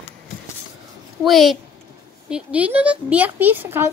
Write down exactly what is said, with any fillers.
Wait, do, do you know that B R P's account